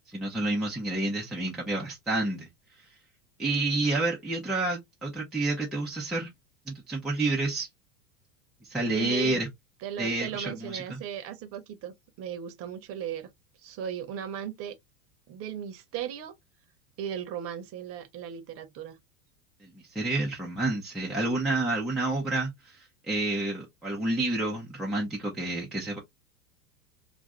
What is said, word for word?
Si no son los mismos ingredientes, también cambia bastante. Y a ver, ¿y otra, otra actividad que te gusta hacer en tus tiempos libres? Quizá leer, Sí, te lo, te leer, lo escuchar mencioné música. hace, hace poquito. Me gusta mucho leer. Soy un amante del misterio y del romance en la, en la literatura. El misterio y el romance. ¿Alguna, alguna obra eh, o algún libro romántico que, que se...